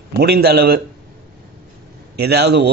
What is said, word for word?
முடிந்த அளவு ஏதாவது